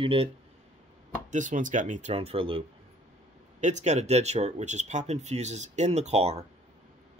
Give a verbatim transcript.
unit. This one's got me thrown for a loop. It's got a dead short, which is popping fuses in the car